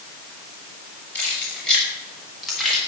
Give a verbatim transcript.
(no speech)